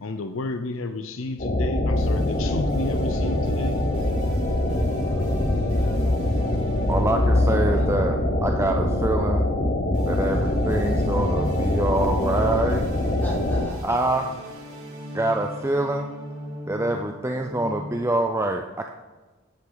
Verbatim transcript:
on the word we have received today. I'm sorry, the truth we have received today. All I can say is that I got a feeling that everything's gonna be alright. I got a feeling that everything's gonna be alright.